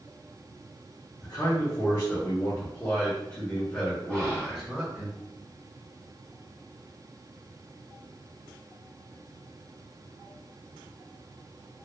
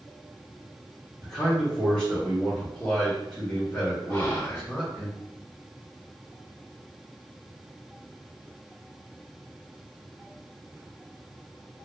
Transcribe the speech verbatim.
The kind of force that we want applied to the emphatic word is not in